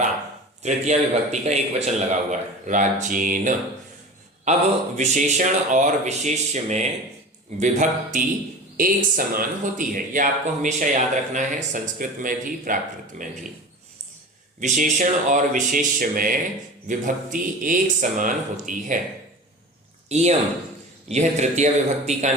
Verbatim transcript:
तृतीया विभक्ति का एक वचन लगा हुआ है, राज्येन। अब विशेषण और विशेष्य में विभक्ति एक समान होती है, यह आपको हमेशा याद रखना है, संस्कृत में भी प्राकृत में भी। विशेषण और विशेष्य में विभक्ति एक समान होती है। इयम, यह तृतीय विभक्ति का